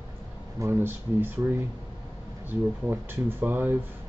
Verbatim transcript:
minus V three, zero point two five.